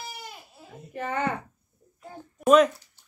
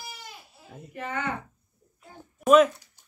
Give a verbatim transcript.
क्या ओए